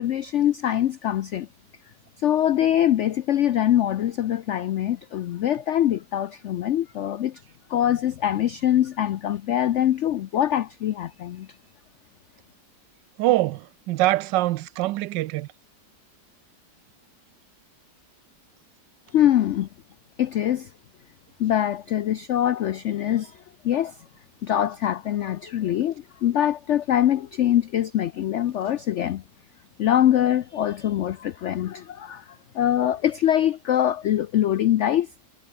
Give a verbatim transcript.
observation science comes in. So they basically run models of the climate with and without human, uh, which causes emissions and compare them to what actually happened. Oh, that sounds complicated. Hmm, it is. But uh, the short version is yes, droughts happen naturally, but uh, climate change is making them worse again. Longer, also more frequent. Uh, it's like uh, lo- loading dice.